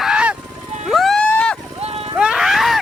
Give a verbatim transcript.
Ah! Ah! Ah!